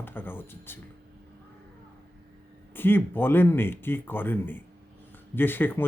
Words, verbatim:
থাকা উচিত ছিল। কি বলেননি, কি করেননি, যে শেখ